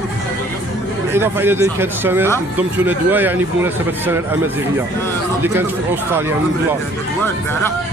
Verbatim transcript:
بالاضافه الى ذلك هذه السنه ضمت ندوه يعني بمناسبه السنه الامازيغيه اللي كانت في استراليا من الدوار البارح.